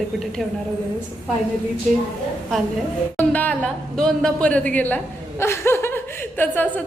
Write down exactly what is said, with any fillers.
कुठे ठेवणार वगैरे. सो फायनली ते आले. दोनदा आला, दोनदा परत गेला. त्याचं असं